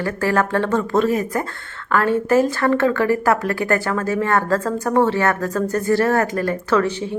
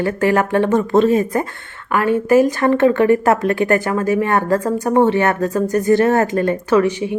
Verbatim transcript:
तेल आपल्याला भरपूर घ्यायचं आहे आणि तेल छान कडकडीत तापलं की त्याच्यामध्ये मी अर्धा चमचा मोहरी, अर्धा चमचे जिरे घातलेले आहे, थोडीशी हिंग